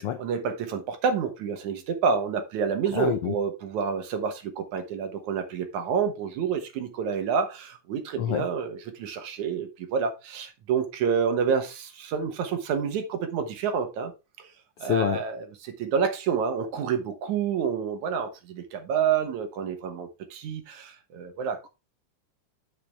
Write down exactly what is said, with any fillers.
Ouais. On n'avait pas le téléphone portable non plus, hein, ça n'existait pas. On appelait à la Ah maison oui, oui. pour, heu, pouvoir savoir si le copain était là. Donc on appelait les parents: «Bonjour, est-ce que Nicolas est là? Oui, très bien, Ouais. heu, je vais te le chercher» et puis voilà. Donc heu, on avait un s une façon de s'amuser complètement différente, hein. C'est vrai. Heu, c'était dans l'action, hein. On courait beaucoup, on voilà, on faisait des cabanes, quand on est vraiment petit, heu, voilà quoi.